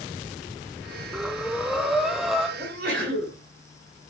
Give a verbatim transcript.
(no speech)